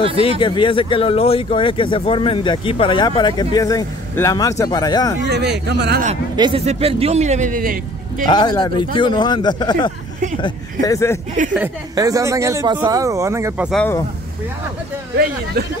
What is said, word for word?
Sí, que fíjese que lo lógico es que se formen de aquí para allá para que empiecen la marcha para allá. Mire, ve, camarada, ese se perdió, mire, ve, de, de. Ah, la veintiuno anda. ese, ese anda en el pasado, anda en el pasado. Cuidado.